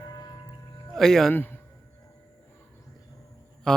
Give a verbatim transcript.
Ayan.